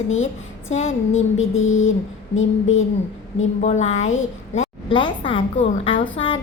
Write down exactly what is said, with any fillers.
ชนิดเช่นนิมบิดีนนิมบินนิมโบไลท์และและสารกลุ่มอัลฟา